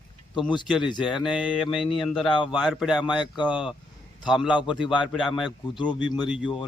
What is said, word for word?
તો મુશ્કેલી છે. અને એમ એની અંદર આ વાયર પડ્યા, આમાં એક થાંભલા ઉપરથી વાયર પડ્યા, આમાં એક કૂતરો બી મરી ગયો.